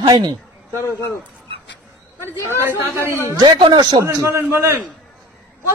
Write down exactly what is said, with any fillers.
হয়নি যে কোনো সবজি বলেন বলেন